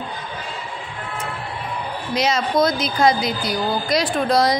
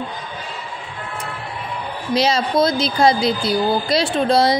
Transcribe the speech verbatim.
मैं आपको दिखा देती हूँ। Okay student.